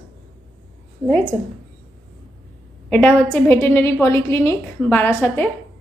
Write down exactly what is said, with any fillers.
বুঝেছো? এটা হচ্ছে ভেটেরিনারি পলিক্লিনিক বারাসাতে।